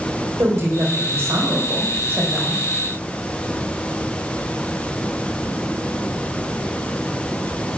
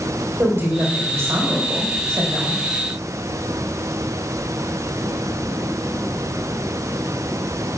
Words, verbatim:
He'll do nothing dishonorable, said Nell.